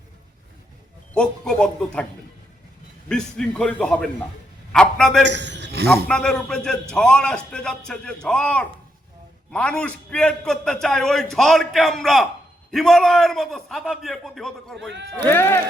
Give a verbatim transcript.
ঐক্যবদ্ধ থাকবেন, বিশৃঙ্খলিত হবেন না। আপনাদের আপনাদের উপরে যে ঝড় আসতে যাচ্ছে, যে ঝড় মানুষ ক্রিয়েট করতে চায়, ওই ঝড়কে আমরা হিমালয়ের মতো ছাতা দিয়ে প্রতিহত করবো ইনশাআল্লাহ।